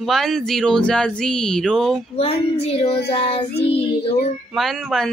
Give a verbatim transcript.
One zero za zero. One zero za zero. One one